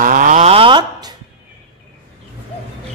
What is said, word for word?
আট